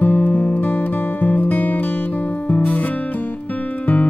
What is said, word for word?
(no speech)